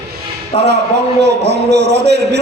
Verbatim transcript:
তারা বঙ্গভঙ্গ রদের